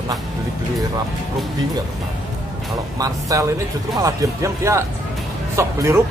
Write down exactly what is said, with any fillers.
Pernah beli-beli ruby nggak pernah. Kalau Marcel ini justru malah diam-diam dia sok beli ruby.